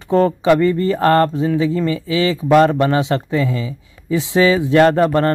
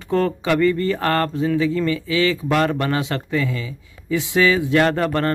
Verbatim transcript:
को कभी भी आप ज़िंदगी में एक बार बना सकते हैं, इससे ज़्यादा बना